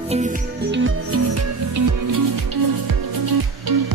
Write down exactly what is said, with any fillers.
(no speech)